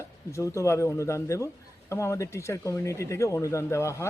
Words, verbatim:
যৌথভাবে অনুদান দেব এবং আমাদের টিচার কমিউনিটি থেকে অনুদান দেওয়া হয়।